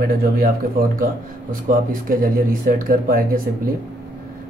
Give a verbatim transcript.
जो भी आपके फ़ोन का, उसको आप इसके ज़रिए रीसेट कर पाएंगे सिंपली।